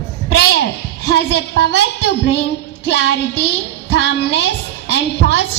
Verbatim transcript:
Prayer has a power to bring clarity, calmness, and positive